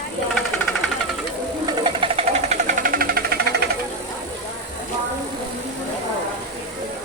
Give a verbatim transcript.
(no speech)